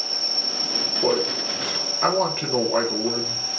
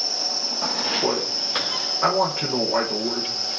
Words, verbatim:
But I want to know why the word